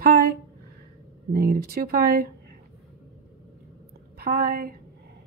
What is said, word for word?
pi, negative two pi, pi,